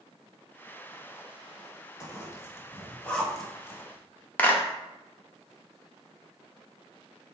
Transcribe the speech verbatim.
(no speech)